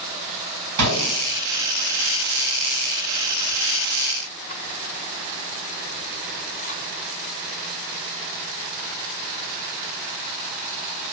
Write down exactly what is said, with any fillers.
(no speech)